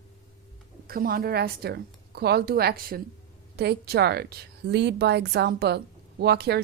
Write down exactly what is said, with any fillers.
Commander Esther, call to action. Take charge. Lead by example. Walk your